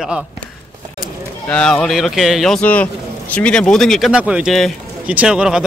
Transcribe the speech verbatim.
아. 자, 오늘 이렇게 여수 준비된 모든 게 끝났고요. 이제 기차역으로 가도록